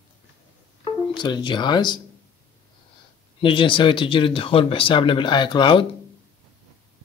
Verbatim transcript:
مثل الجهاز. نجي نسوي تسجيل الدخول بحسابنا بالاي كلاود.